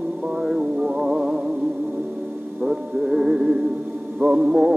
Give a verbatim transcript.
by one, the days, the moments.